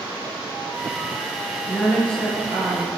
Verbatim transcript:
Now let's set the eye.